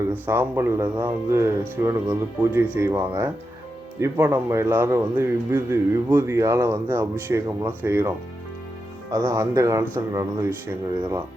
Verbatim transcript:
சாம்பலில் தான் வந்து சிவனுக்கு வந்து பூஜை செய்வாங்க. இப்போ நம்ம எல்லோரும் வந்து விபூதி விபூதியால் வந்து அபிஷேகம்லாம் செய்கிறோம். அதான் அந்த காலத்தில் நடந்த விஷயங்கள் இதெல்லாம்.